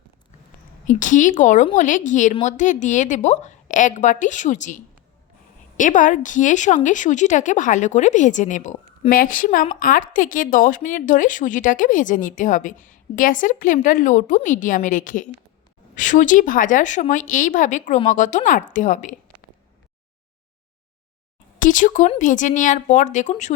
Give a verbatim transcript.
ঘি গরম হলে ঘিয়ের মধ্যে দিয়ে দেব এক বাটি সুজি। এবার ঘিয়ের সঙ্গে সুজিটাকে ভালো করে ভেজে নেব। ম্যাক্সিমাম আট থেকে দশ মিনিট ধরে সুজিটাকে ভেজে নিতে হবে, গ্যাসের ফ্লেমটা লো টু মিডিয়ামে রেখে। সুজি ভাজার সময় এইভাবে ক্রমাগত নাড়তে হবে। কিছুক্ষণ ভেজে নেওয়ার পর দেখুন